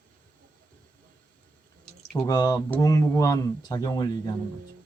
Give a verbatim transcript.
도가 무궁무구한 작용을 얘기하는 거죠.